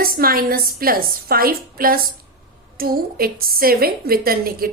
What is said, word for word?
minus plus five plus two, it's seven with a negative